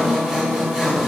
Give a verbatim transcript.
(no speech)